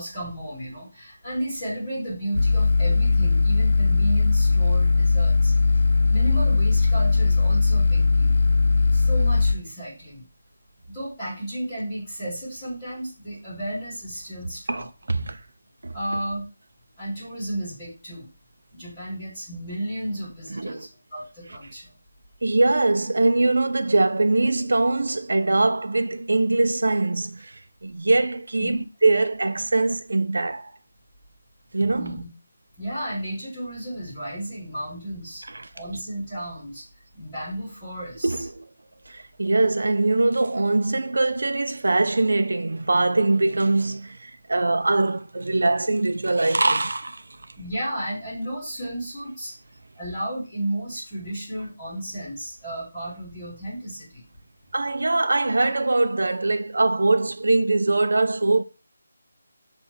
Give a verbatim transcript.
come home, you know, and they celebrate the beauty of everything, even convenience store desserts. Minimal waste culture is also a big deal. So much recycling. Though packaging can be excessive sometimes, the awareness is still strong. Uh, and tourism is big too. Japan gets millions of visitors who love the culture. Yes, and you know the Japanese towns adapt with English signs, yet keep their accents intact. You know? Yeah, and nature tourism is rising. Mountains, onsen towns, bamboo forests. Yes, and you know the onsen culture is fascinating. Bathing becomes uh, a relaxing ritual, I think. Yeah, and, and no swimsuits allowed in most traditional onsens, uh, part of the authenticity. Uh, yeah, I heard about that. Like a hot spring resort are so